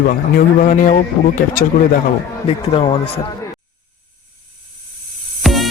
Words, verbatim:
বাগান নিয়োগী বাগানে যাবো, পুরো ক্যাপচার করে দেখাবো, দেখতে থাকো আমাদের সাথে।